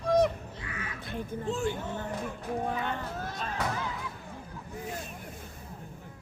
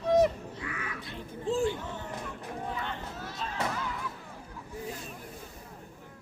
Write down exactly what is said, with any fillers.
खाइदिनु